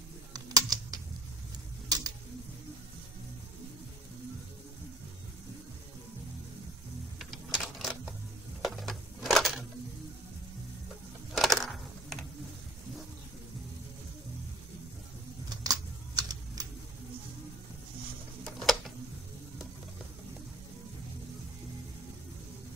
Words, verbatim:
(no speech)